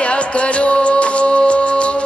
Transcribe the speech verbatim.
करो।